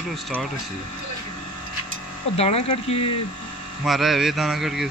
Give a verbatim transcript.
start है और दाना कट की मारा है वे दाना कट के